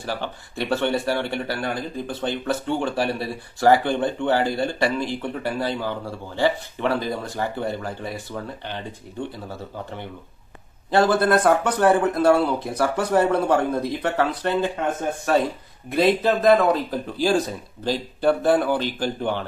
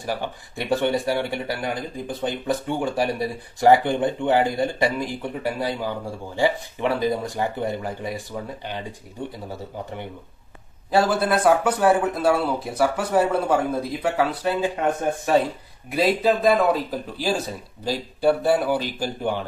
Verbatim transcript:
മനസ്സിലാക്കാം. Three plus five less than or equal to ten ആണെങ്കിൽ three plus five plus two കൊടുത്താൽ എന്ത് slack variable ആയി to add ചെയ്താൽ ടെൻ ഈക്വൽ ടു ടെൻ ആയി മാറുന്നത് പോലെ ഇവിടെ എന്ത് ചെയ്ത് നമ്മൾ സ്ലാക്ക് വേരിയബിൾ ആയിട്ടുള്ള എസ് വൺ ആഡ് ചെയ്തു എന്നുള്ളത് മാത്രമേ ഉള്ളൂ. അതുപോലെ തന്നെ സർപ്ലസ് വേരിയബിൾ എന്താണെന്ന് നോക്കിയാൽ സർപ്ലസ് വേരിയബിൾ എന്ന് പറയുന്നത് if A constraint has A sign greater than or equal to ഈ ഒരു sign greater than or equal to ആണ്